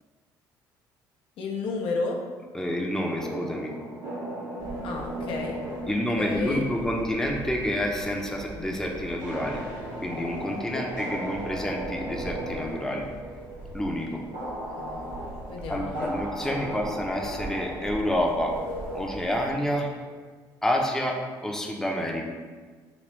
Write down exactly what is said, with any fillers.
Il numero? Eh, il nome, scusami. Ah, ok. Il Ok. nome di l'unico continente che è senza se- deserti naturali. Quindi un continente che non presenti deserti naturali. L'unico. Allora, le Vediamo. opzioni possono essere Europa, Oceania, Asia o Sud America.